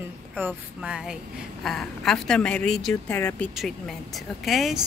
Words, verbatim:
of my uh, after my radiotherapy treatment. Okay.